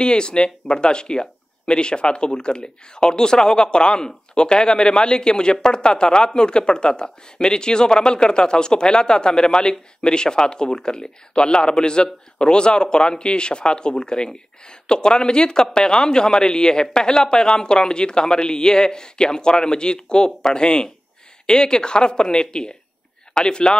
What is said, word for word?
ये इसने बर्दाश्त किया, मेरी शफाअत कबूल कर ले। और दूसरा होगा कुरान, वो कहेगा मेरे मालिक ये मुझे पढ़ता था, रात में उठ के पढ़ता था, मेरी चीज़ों पर अमल करता था, उसको फैलाता था, मेरे मालिक मेरी शफाअत कबूल कर ले। तो अल्लाह रब्बुल इज़्ज़त रोज़ा और कुरान की शफाअत कबूल करेंगे। तो कुरान मजीद का पैगाम जो हमारे लिए है, पहला पैगाम कुरान मजीद का हमारे लिए ये है कि हम कुरान मजीद को पढ़ें। एक एक हरफ पर नेकी है। अलिफ लाम